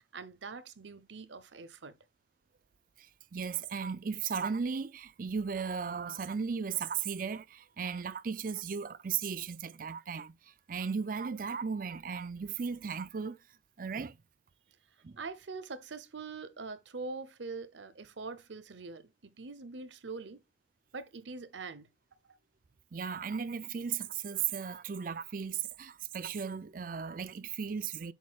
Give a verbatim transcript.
And that's beauty of effort. Yes, and if suddenly you were suddenly you were succeeded and luck teaches you appreciations at that time and you value that moment and you feel thankful, uh, right? I feel successful uh, through feel, uh, effort feels real. It is built slowly, but it is earned. Yeah, and then I feel success uh, through luck feels special, uh, like it feels real.